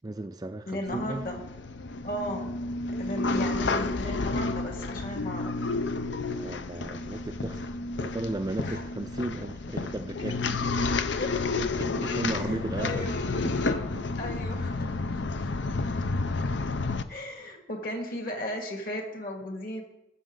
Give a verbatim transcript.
نازل بسعر خمسين ألف. للنهارده. اه لل- يعني للنهارده بس عشان المعرض. لا، ممكن تخسر. مثلا لما نزل خمسين ألف هي كانت بكام؟ هم عميد الآخر. ايوه. وكان في بقى شيفات موجودين